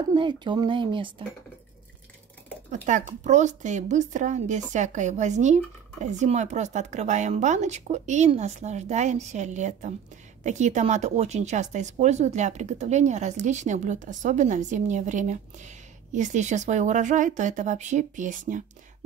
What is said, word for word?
темное место. Вот так просто и быстро, без всякой возни. Зимой просто открываем баночку и наслаждаемся летом. Такие томаты очень часто используют для приготовления различных блюд, особенно в зимнее время. Если еще свой урожай, то это вообще песня.